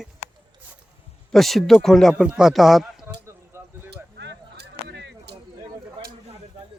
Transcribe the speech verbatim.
प्रसिद्ध खोंड आपण पाहत आहात।